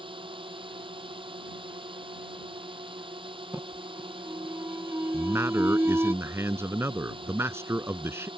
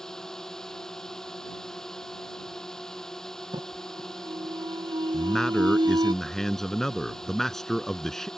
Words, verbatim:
Matter is in the hands of another, the master of the ship.